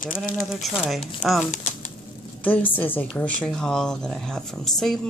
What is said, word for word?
give it another try. Um, this is a grocery haul that I have from Save